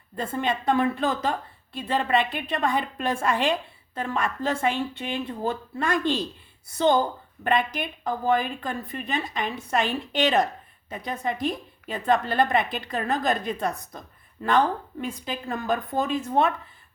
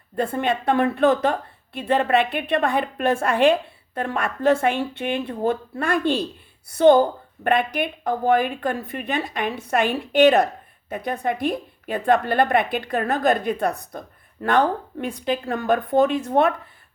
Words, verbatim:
जसं मी आत्ता म्हटलं होतं की जर ब्रॅकेटच्या बाहेर प्लस आहे तर आतलं साईन चेंज होत नाही. So bracket avoid confusion and sine error. त्याच्यासाठी याचं आपल्याला ब्रॅकेट करणं गरजेचं असतं. नाव mistake number four is what?